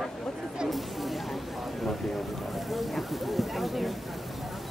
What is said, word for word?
What's his name? Yeah. Thank you.